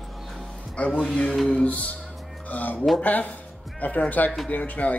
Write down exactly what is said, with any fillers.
I will use uh, Warpath after an attack to damage an ally